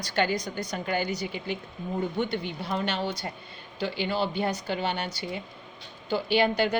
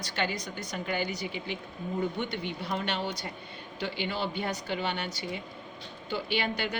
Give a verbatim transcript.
કાર્ય સાથે સંકળાયેલી જે કેટલીક મૂળભૂત વિભાવનાઓ છે તો એનો અભ્યાસ કરવાના છીએ. તો એ અંતર્ગત